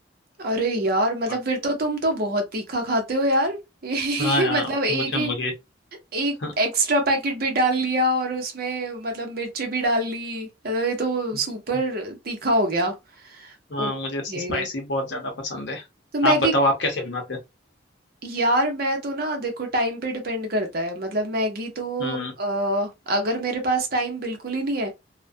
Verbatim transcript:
अरे यार, मतलब फिर तो तुम तो बहुत तीखा खाते हो यार। हाँ यार, मतलब एक मतलब एक मुझे एक हाँ, एक्स्ट्रा पैकेट भी डाल लिया और उसमें मतलब मिर्ची भी डाल ली, मतलब ये तो सुपर तीखा हो गया। हाँ, मुझे ओके। स्पाइसी बहुत ज्यादा पसंद है। तो आप मैगी। बताओ, आप कैसे बनाते हैं? यार मैं तो ना देखो, टाइम पे डिपेंड करता है, मतलब मैगी तो हम्म। अ, अगर मेरे पास टाइम बिल्कुल ही नहीं है